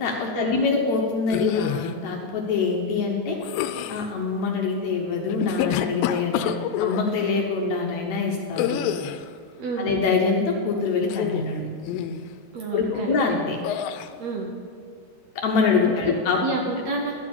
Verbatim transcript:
త తల్లి మీద పోతుందని కాదు. కాకపోతే ఏంటి అంటే ఆహ్, అమ్మనడిగితే ఇవ్వదు. నాన్ననడిగితే ఇయ్యదు. అమ్మకు తెలియకుండానైనా ఇస్తారు అనే హ్మ్. ధైర్యంతో కూతురు వెళ్లి తండ్రిని అడుగుతుంది. కొడుకు ఓకే. కూడా అంతే. హ్మ్. అమ్మనడుగుతాడు. ఈ అమ్మ అప్